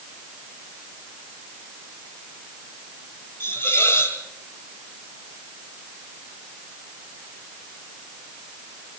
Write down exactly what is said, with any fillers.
(no speech)